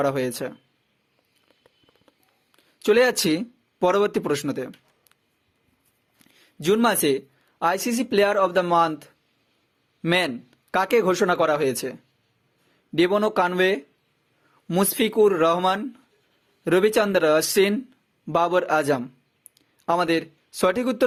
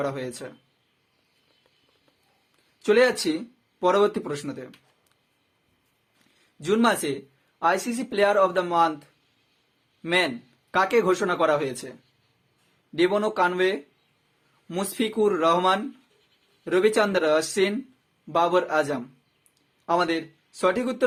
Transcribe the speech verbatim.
করা হয়েছে। চলে যাচ্ছি পরবর্তী প্রশ্নতে। জুন মাসে ICC player of the month main কাকে ঘোষণা করা হয়েছে? ডেবন কানওয়ে, মুশফিকুর রহমান, রবিচন্দ্র অশ্বিন, বাবর আজম। আমাদের সঠিক উত্তর